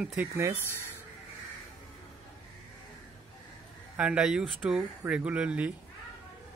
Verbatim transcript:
thickness, and I used to regularly